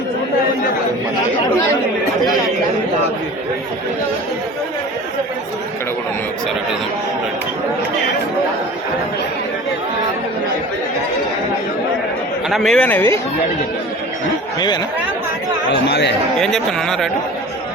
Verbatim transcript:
ఇక్కడ కూడా ఉన్నాయి ఒకసారి అటు అన్న మేవేనా ఇవి మేవేనా మావే ఏం చెప్తున్నా రేటు